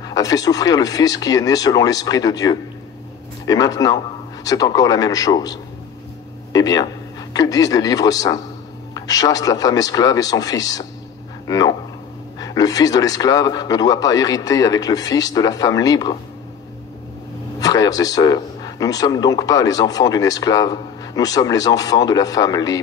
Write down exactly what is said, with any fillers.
a fait souffrir le Fils qui est né selon l'Esprit de Dieu. Et maintenant, c'est encore la même chose. Eh bien, que disent les livres saints? Chasse la femme esclave et son fils. Non. Le fils de l'esclave ne doit pas hériter avec le fils de la femme libre. Frères et sœurs, nous ne sommes donc pas les enfants d'une esclave, nous sommes les enfants de la femme libre.